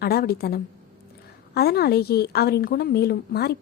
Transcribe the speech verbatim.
அடாவடித்தனம். அதனாலேயே அவரின் குணம் மேலும் மாறி